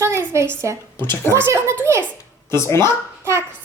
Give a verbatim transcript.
To jest wejście. Poczekaj. Uważaj, ona tu jest. To jest ona? Tak.